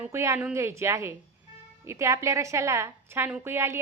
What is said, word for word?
उकळी आणून घ्यायची आहे. इथे आपल्या रश्श्याला छान उकळी आली